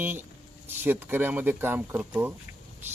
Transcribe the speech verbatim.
शेतकऱ्यामध्ये काम करतो.